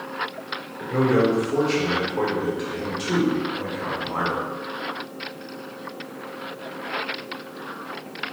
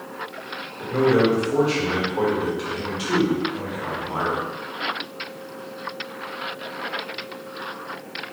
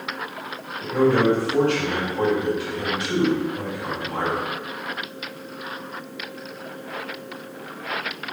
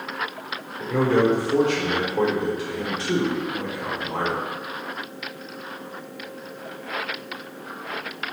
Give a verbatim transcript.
No doubt the fortune meant quite a bit to him too, like Elmira.